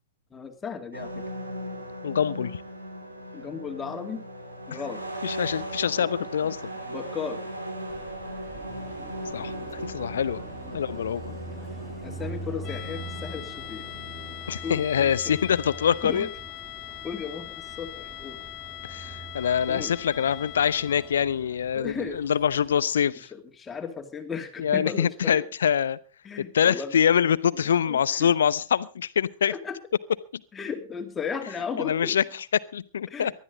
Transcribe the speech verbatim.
آه، سهلة دي على فكرة. قنبل. قنبل ده عربي؟ غلط. مفيش عشان مفيش شخصية على فكرة أصلا. بكار. صح، أنت صح. حلوة. حلوة ملعوب. أسامي قرى سياحية في الساحل الشرير. يا ياسين ده تطوير قرية؟ قول يا مهندس السطح. انا انا اسف لك، انا عارف انت عايش هناك يعني الاربع شهور بتوع الصيف. مش عارف حسين ده يعني انت انت الثلاث ايام اللي بتنط فيهم مع السور مع اصحابك هناك بتسيحني اهو. انا مش هتكلم.